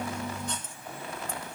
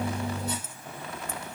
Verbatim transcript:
(no speech)